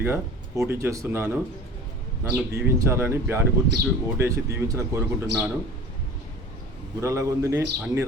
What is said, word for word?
పోటీ చేస్తున్నాను. నన్ను దీవించాలని బ్యాడ్ గుర్తుకి ఓటేసి దీవించాలని కోరుకుంటున్నాను. గుర్రలగొందిని అన్ని